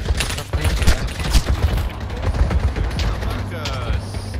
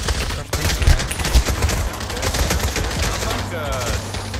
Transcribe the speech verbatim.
Some things, yeah.